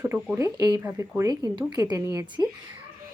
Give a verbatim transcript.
ছোট করে এইভাবে করে কিন্তু কেটে নিয়েছি।